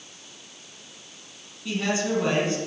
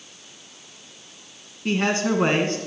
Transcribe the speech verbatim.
He has her ways.